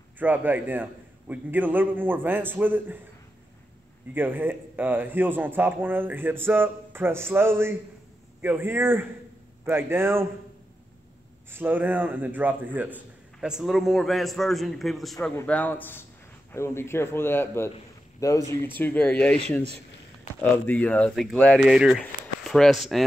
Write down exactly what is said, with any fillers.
drop back down. We can get a little bit more advanced with it. You go uh, heels on top of one another, hips up, press slowly, go here, back down, slow down, and then drop the hips. That's a little more advanced version. You people that struggle with balance, they want to be careful with that, but those are your two variations of the, uh, the Gladiator press and